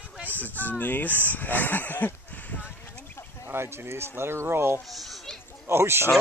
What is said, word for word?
This is Janice. All right, Janice, let her roll. Oh, shit. Oh.